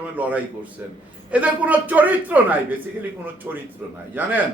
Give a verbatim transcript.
লড়াই করছেন। এদের কোনো চরিত্র নাই, বেসিক্যালি কোনো চরিত্র নাই, জানেন।